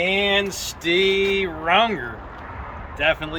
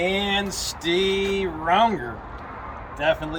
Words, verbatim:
and stay stronger. Definitely.